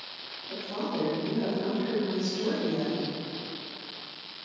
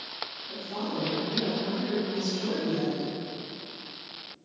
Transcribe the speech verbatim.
Exalted, you have come to my story yet.